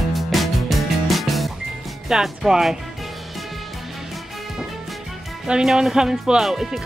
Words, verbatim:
That's why. Let me know in the comments below. Is it